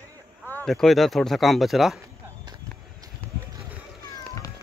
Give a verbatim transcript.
देखो इधर थोड़ा सा काम बच रहा।